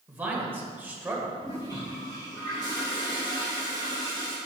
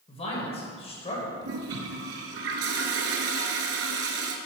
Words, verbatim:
Violence, struggle.